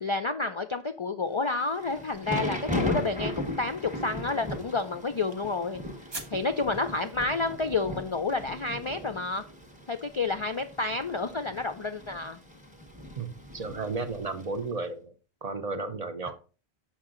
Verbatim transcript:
là nó nằm ở trong cái củi gỗ đó, thế thành ra là cái củi đó bề ngang cũng tám mươi xăng á, lên cũng gần bằng cái giường luôn rồi. Thì nói chung là nó thoải mái lắm, cái giường mình ngủ là đã hai mét rồi mà, thêm cái kia là hai mét tám nữa là nó rộng lên à. Giường hai mét là nằm bốn người, còn đôi đó nhỏ nhỏ.